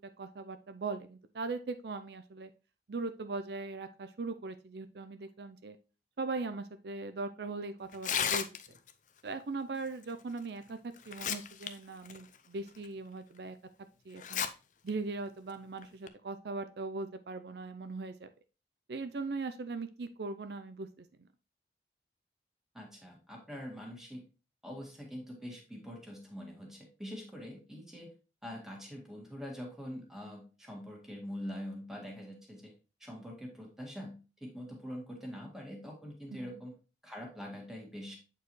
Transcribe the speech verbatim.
একটা কথাবার্তা বলে। কিন্তু তাদের থেকেও আমি আসলে দূরত্ব বজায় রাখা শুরু করেছি। যেহেতু আমি দেখলাম যে সবাই আমার সাথে দরকার হলেই কথাবার্তা বলতেছে। তো এখন আবার যখন আমি একা থাকছি মনে হচ্ছে যে না আমি বেশি হয়তোবা একা থাকছি এখন। ধীরে, ধীরে হয়তোবা আমি মানুষের সাথে কথাবার্তাও বলতে পারব না এমন হয়ে যাবে। তো এর জন্যই আসলে আমি কি করব না আমি বুঝতেছি না। আচ্ছা, আপনার মানসিক অবস্থা কিন্তু বেশ বিপর্যস্ত মনে হচ্ছে। বিশেষ করে এই যে আ কাছের বন্ধুরা যখন আ সম্পর্কের মূল্যায়ন বা দেখা যাচ্ছে যে সম্পর্কের প্রত্যাশা ঠিকমতো পূরণ করতে না পারে, তখন কিন্তু হুম, এরকম খারাপ লাগাটাই বেশ